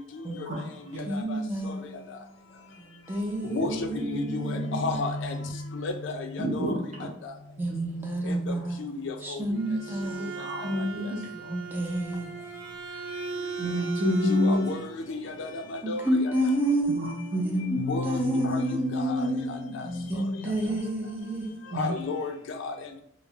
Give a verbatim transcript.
your name, Yadaba Soriada. Worshiping you and awe and splendor, Yadori Anda, in the beauty of holiness. Yes, Lord. You are worthy, Yadadabadori Anda. Worthy are you, God, Yadasori Anda. Our Lord God and